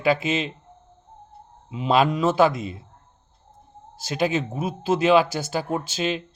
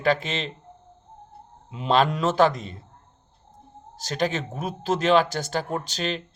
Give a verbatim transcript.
এটাকে মান্যতা দিয়ে সেটাকে গুরুত্ব দেওয়ার চেষ্টা করছে